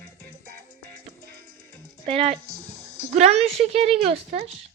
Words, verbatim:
Beray, granül şekeri göster.